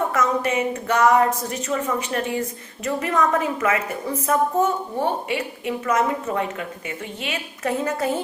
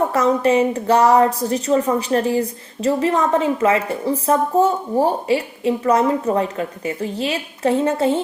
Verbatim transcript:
Accountant, guards, ritual functionaries, जो भी वहाँ पर एम्प्लॉयड थे, उन सबको वो एक एम्प्लॉयमेंट प्रोवाइड करते थे। तो ये कहीं ना कहीं